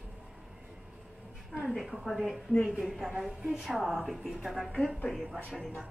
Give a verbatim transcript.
なのでここで脱いでいただいてシャワーを浴びていただくという場所になって